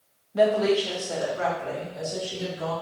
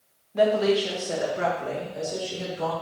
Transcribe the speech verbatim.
Then Felicia said abruptly, as if she had gone